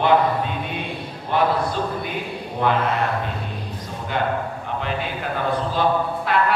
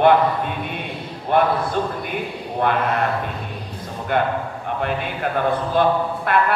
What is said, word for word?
wahdini warzuqni wa'afini. Semoga apa ini kata Rasulullah,